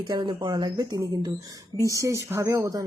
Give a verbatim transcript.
কারণে পড়া লাগবে, তিনি কিন্তু বিশেষভাবে অবদান